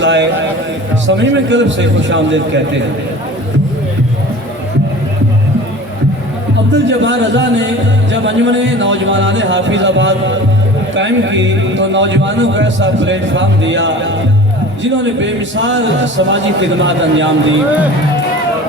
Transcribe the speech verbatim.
समीम कल्ब से खुशामदीद कहते हैं। अब्दुल जब्बार रज़ा ने जब अंजुमन नौजवान हाफिज़ाबाद कायम की तो नौजवानों को ऐसा प्लेटफार्म दिया जिन्होंने बेमिसाल समाजी खिदमत अंजाम दी।